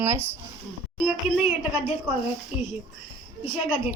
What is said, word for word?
guys. Tingnan kin na yun, taga-jet ko agad. Isip. Isip agad-jet.